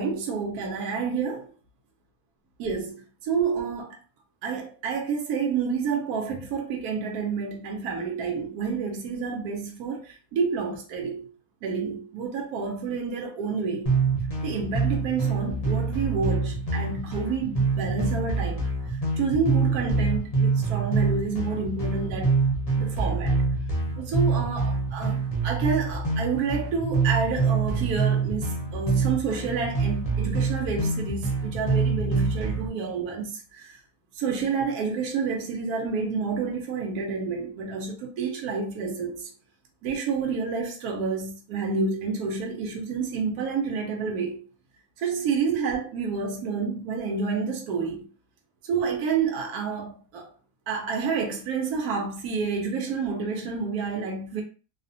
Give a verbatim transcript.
So can I add here? Yes. So uh, I I can say movies are perfect for quick entertainment and family time, while web series are best for deep long story telling. Both are powerful in their own way. The impact depends on what we watch and how we balance our time. Choosing good content with strong values is more important than the format. So, uh, uh, I can uh, I would like to add uh, here is uh, some social and ed- educational web series which are very beneficial to young ones. Social and educational web series are made not only for entertainment but also to teach life lessons. They show real life struggles, values, and social issues in simple and relatable way. Such series help viewers learn while enjoying the story. So I can uh, uh, uh, I I have experienced a half C A educational motivational movie I liked